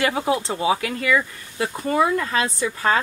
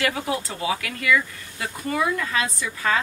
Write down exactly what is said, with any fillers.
difficult to walk in here. The corn has surpassed